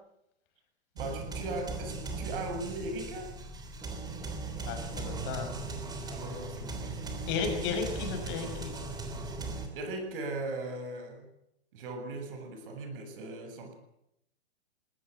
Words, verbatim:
Bah, tu, tu, as, tu as oublié Eric? Ah, c'est ça. Eric, Eric, qui c'est Eric? Eric, euh, j'ai oublié son nom de famille, mais c'est son